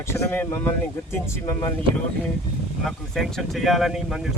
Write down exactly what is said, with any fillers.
తక్షణమే మమ్మల్ని గుర్తించి మమ్మల్ని ఈ రోడ్డుని మాకు శాంక్షన్ చేయాలని మంజూరు